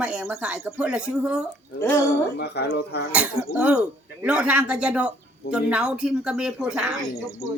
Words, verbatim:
มาเองมาขายกับเพื่อนละชื่อเฮ้อเออมาขายโลทางเออโลทางก็จะโดจนเนาทิมก็ไม่พูดทาง